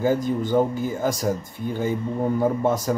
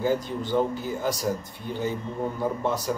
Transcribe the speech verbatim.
غادي وزوجي أسد في غيبوبة من أربع سنوات.